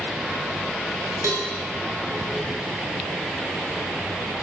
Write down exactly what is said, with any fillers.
(no speech)